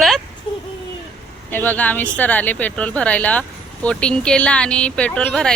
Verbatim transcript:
हे बघा आम्हीच तर आले पेट्रोल भरायला. वोटिंग केलं आणि पेट्रोल भरायला